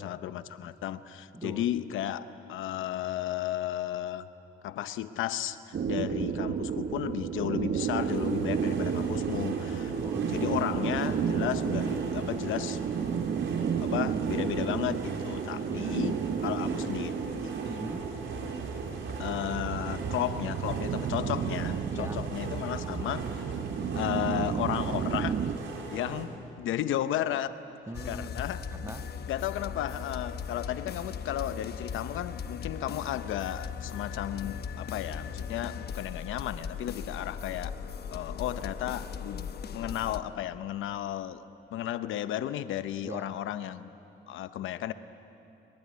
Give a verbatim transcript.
sangat bermacam-macam. Betul. Jadi kayak, eee, kapasitas dari kampusku pun lebih jauh lebih besar, jauh lebih banyak daripada kampusmu. Jadi orangnya jelas udah apa, jelas apa, beda-beda banget gitu. Tapi kalau aku sendiri, eee, klopnya klopnya itu cocoknya cocoknya itu malah sama, eee, orang-orang yang dari Jawa Barat. Hmm. Karena Karena? Nggak tahu kenapa, uh, kalau tadi kan kamu, kalau dari ceritamu kan mungkin kamu agak semacam apa ya, maksudnya bukan yang nggak nyaman ya, tapi lebih ke arah kayak uh, oh ternyata mengenal apa ya, mengenal mengenal budaya baru nih dari orang-orang yang uh, kebanyakan